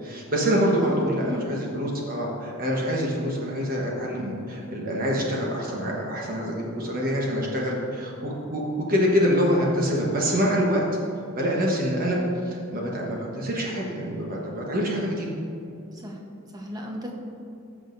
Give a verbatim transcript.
بس أنا برضه باقعد أقول لأ، أنا مش عايز الفلوس آه، أنا مش عايز الفلوس، أنا عايز أتعلّم ال أنا عايز أشتغل أحسن ع أحسن، عايز أجيب فلوس، أنا جاي عشان أشتغل و و وكده، كده اللغة هاكتسبها، بس مع الوقت بالاقي نفسي إن أنا ما بت ما باكتسبش حاجة، يعني ما بت ما باتعلّمش حاجة جديدة. صح، صح، لأ متف